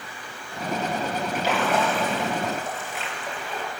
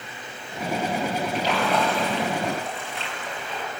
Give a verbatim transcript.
(no speech)